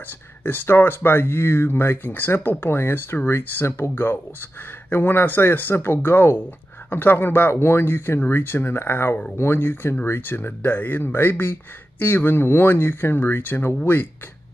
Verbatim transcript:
It starts by you making simple plans to reach simple goals. And when I say a simple goal, I'm talking about one you can reach in an hour, one you can reach in a day, and maybe even one you can reach in a week.